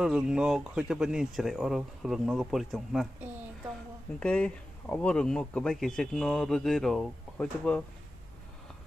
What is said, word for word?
rừng nó khơi cho bên này chỉ để ở rừng nó có bồi trồng na cái ở rừng nó cái bài cái nó rồi rồi khơi cho